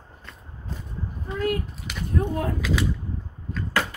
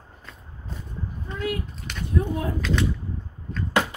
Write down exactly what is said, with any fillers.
Three, two, one.